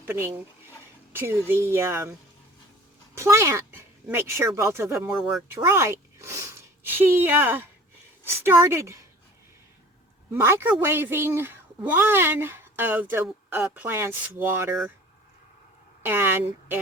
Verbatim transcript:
happening to the um, plant, make sure both of them were worked right, she uh, started microwaving one of the uh, plant's water and, and